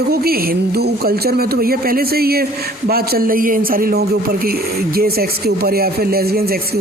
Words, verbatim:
देखो कि हिंदू कल्चर में तो भैया पहले से ही ये बात चल रही है इन सारे लोगों के ऊपर कि गे सेक्स के ऊपर या फिर लेस्बियन सेक्स के